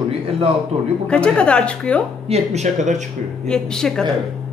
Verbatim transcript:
oluyor, elli altı oluyor. Buradan kaça kadar çıkıyor? yetmişe kadar çıkıyor. yetmişe kadar. Evet.